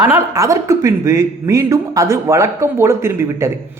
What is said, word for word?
ஆனால் அதற்கு பின்பு மீண்டும் அது வழக்கம் போல திரும்பிவிட்டது.